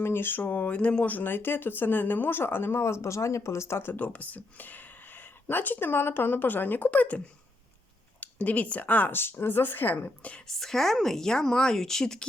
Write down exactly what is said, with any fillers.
мені, що не можу знайти, то це не, не можу, а нема у вас бажання полистати дописи. Значить, нема, напевно, бажання купити. Дивіться, а, за схеми. Схеми я маю чіткі